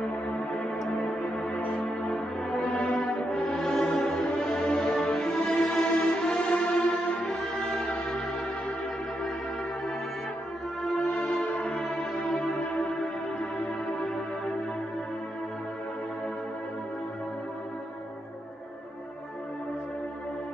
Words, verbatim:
(no speech)